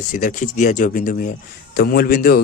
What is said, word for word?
इधर खींच दिया जो बिंदु में है। तो मूल बिंदु